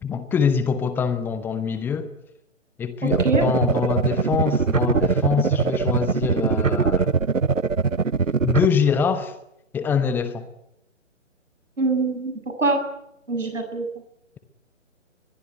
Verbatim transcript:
Donc que des hippopotames dans, dans le milieu. Et puis Ok. dans, dans la défense, dans la défense, je vais choisir euh, deux girafes et un éléphant. Hmm, pourquoi une girafe éléphant?